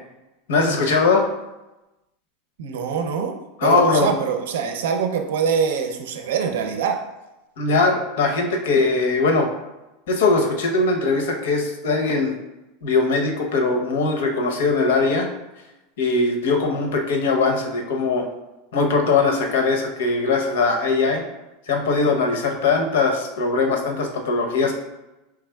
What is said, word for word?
¿No has escuchado? No, no. Pero, No, o sea, bro. pero, o sea, es algo que puede suceder en realidad. Ya la gente que, bueno, eso lo escuché de una entrevista que es de alguien biomédico, pero muy reconocido en el área, y dio como un pequeño avance de cómo muy pronto van a sacar eso, que gracias a A I se han podido analizar tantos problemas, tantas patologías